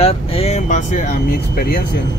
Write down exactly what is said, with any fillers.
En base a mi experiencia.